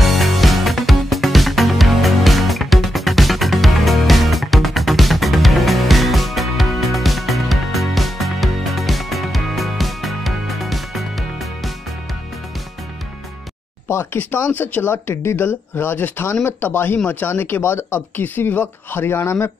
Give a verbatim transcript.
पाकिस्तान से चला टिड्डी दल राजस्थान में तबाही मचाने के बाद अब किसी भी वक्त हरियाणा में